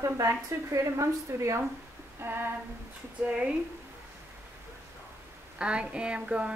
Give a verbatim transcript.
Welcome back to Creative Mom Studio, and today I am going